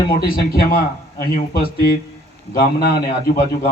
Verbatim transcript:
મોટી સંખ્યામાં અહીં ઉપસ્થિત ગામના અને આજુબાજુ